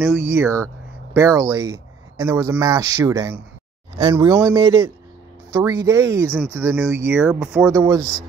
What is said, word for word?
New Year, barely, and there was a mass shooting. And we only made it three days into the new year before there was